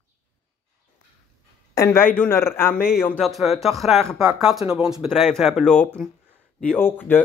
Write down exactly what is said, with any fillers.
En wij doen er aan mee omdat we toch graag een paar katten op ons bedrijf hebben lopen, die ook de